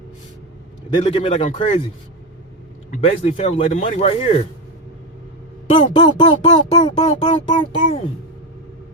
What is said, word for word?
They look at me like I'm crazy. Basically, fam, like the money right here. Boom, boom, boom, boom, boom, boom, boom, boom, boom.